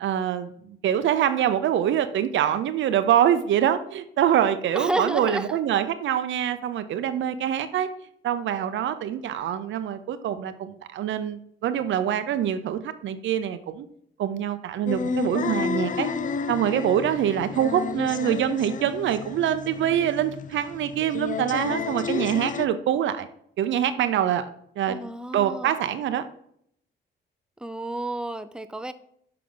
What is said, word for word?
Ờ, kiểu, thể tham gia một cái buổi, ơ, tuyển chọn giống như The Voice vậy đó. Xong rồi, kiểu, mỗi người là một cái nghề khác nhau nha, xong rồi, kiểu, đam mê ca hát ấy, xong vào đó tuyển chọn, xong rồi cuối cùng là cùng tạo nên nói chung là qua rất là nhiều thử thách này kia nè, cũng cùng nhau tạo nên được một cái buổi hòa nhạc ấy. Xong rồi cái buổi đó thì lại thu hút, ơ, người dân thị trấn rồi cũng lên ti vi, rồi lên trực thăng này kia tùm lum tà la hết, xong rồi cái nhà hát đó được cứu lại. Kiểu, nhà hát ban đầu là, ờ, đổ phá Ồ! sản rồi đó. Ồ, thế có vẻ